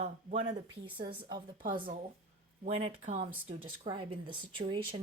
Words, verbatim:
uh, one of the pieces of the puzzle when it comes to describing the situation